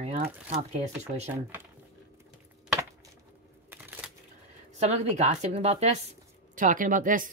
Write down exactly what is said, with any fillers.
Yeah, complicated situation. Someone could be gossiping about this, talking about this,